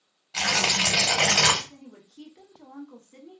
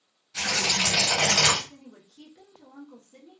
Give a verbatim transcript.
Then he would keep him till Uncle Sidney